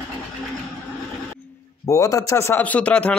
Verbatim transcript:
बहुत अच्छा साफ सुथरा थाना।